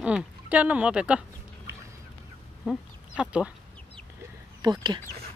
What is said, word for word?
ừ cho nó mỏ về cơ ừ hát tuổi buộc kìa